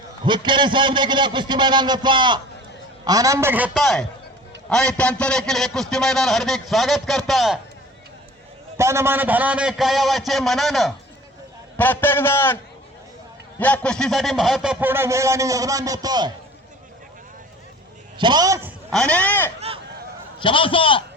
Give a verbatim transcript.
हुक्केरी साहेब देखील या कुस्ती मैदानाचा आनंद घेताय आणि त्यांचं देखील हे कुस्ती मैदान हार्दिक स्वागत करताय. तन मन धनाने काया वाचे मनानं प्रत्येक जण या कुस्तीसाठी महत्वपूर्ण वेळ आणि योगदान देतोय. शबास आणि शबास.